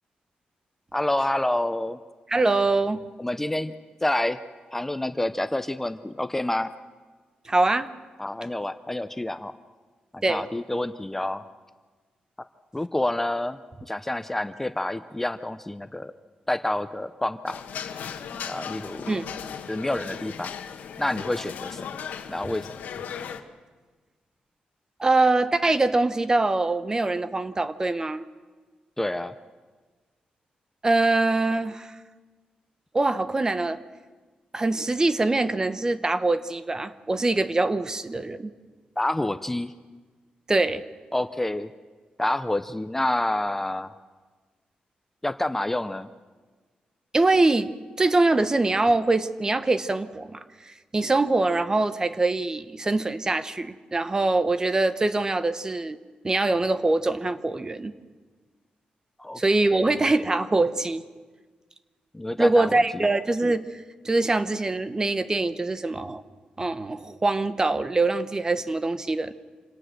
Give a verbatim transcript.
h e l l o h e l l o Hello，我们今天再来谈论那个假设性问题，OK 吗？好啊，好，很有玩，很有趣的哈、哦。好，第一个问题哦，如果呢，你想象一下，你可以把一一样东西那个带到一个荒岛，啊、呃，例如，嗯，就是没有人的地方，那你会选择什么？然后为什么？呃，带一个东西到没有人的荒岛，对吗？对啊，嗯、哇，好困难哦。很实际层面可能是打火机吧。我是一个比较务实的人。打火机对，，OK，打火机，那要干嘛用呢？因为最重要的是你要会，你要可以生活嘛。你生活，然后才可以生存下去。然后我觉得最重要的是你要有那个火种和火源，所以我会带打火机。你会带如果在一打火机？个就是就是像之前那一个电影，就是什么嗯荒岛流浪记还是什么东西的，